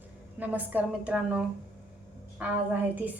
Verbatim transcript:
नमस्कार मित्रांनो, आज आहे तीस